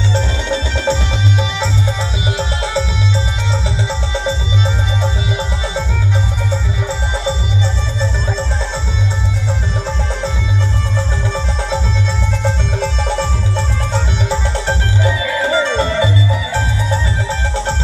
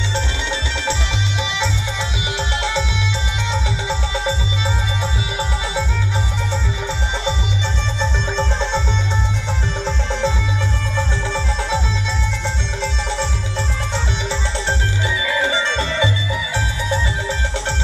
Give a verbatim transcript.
(no speech)